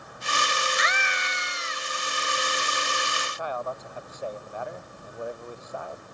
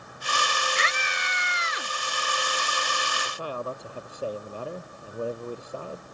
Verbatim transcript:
All that's I have to say in the matter, and whatever we decide.